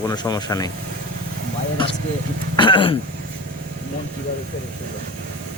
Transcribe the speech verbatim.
কোনো সমস্যা নেই। মায়ের আজকে মন কিভাবে ফেরে ছিল।